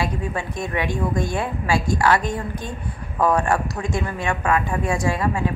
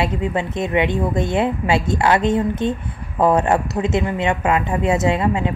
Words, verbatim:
Maggi भी बनके ready हो गई है। मैगी आ गई है उनकी और अब थोड़ी देर में मेरा परांठा भी आ जाएगा। मैंने